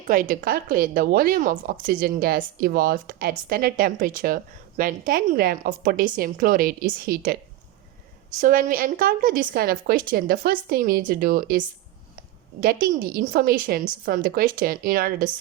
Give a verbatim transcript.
Try to calculate the volume of oxygen gas evolved at standard temperature when ten grams of potassium chlorate is heated. So when we encounter this kind of question, the first thing we need to do is getting the information from the question in order to